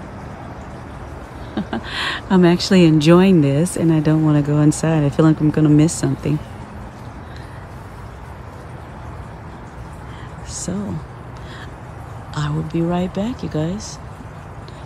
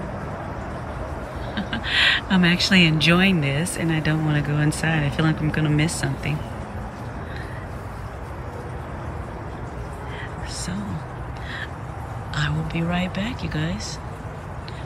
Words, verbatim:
I'm actually enjoying this and I don't want to go inside. I feel like I'm going to miss something. So, I will be right back, you guys.